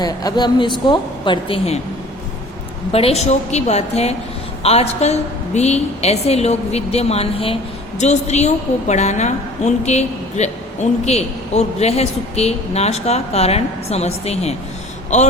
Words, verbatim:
अब हम इसको पढ़ते हैं। बड़े शौक की बात है, आजकल भी ऐसे लोग विद्यमान हैं जो स्त्रियों को पढ़ाना उनके उनके और ग्रह सुख के नाश का कारण समझते हैं और